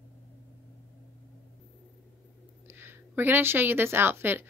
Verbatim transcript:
We're going to show you this outfit